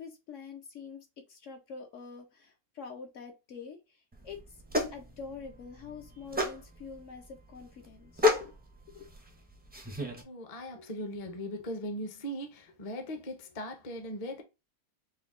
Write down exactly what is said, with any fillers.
His plant seems extra pro- uh, proud that day. It's adorable how small wins fuel massive confidence. Yeah. Oh, I absolutely agree because when you see where they get started and where